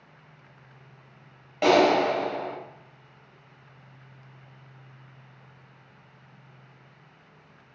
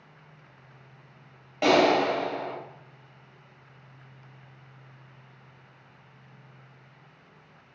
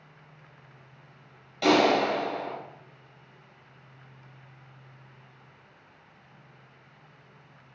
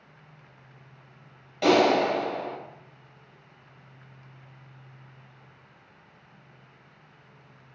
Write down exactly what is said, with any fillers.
(no speech)